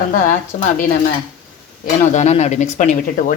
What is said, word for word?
இருந்தால் சும்மா அப்படியே நம்ம ஏனோ தானே அப்படி மிக்ஸ் பண்ணி விட்டுட்டு ஓடி